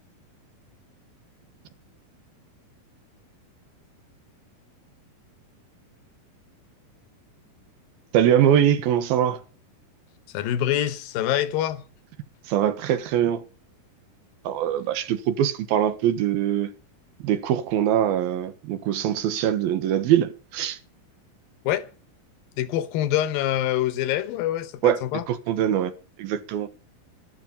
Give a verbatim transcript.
Salut Amaury, comment ça va? Salut Brice, ça va et toi? Ça va très très bien. Alors, euh, bah, je te propose qu'on parle un peu de, des cours qu'on a euh, donc au centre social de, de notre ville. Ouais, des cours qu'on donne euh, aux élèves, ouais, ouais, ça peut être Ouais, les sympa. cours qu'on donne, ouais, exactement.